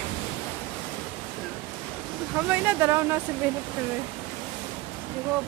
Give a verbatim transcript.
हम लोग ना डरावना से मेहनत कर रहे हैं। देखो